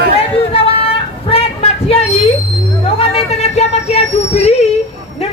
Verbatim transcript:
Fred Fred Matiani,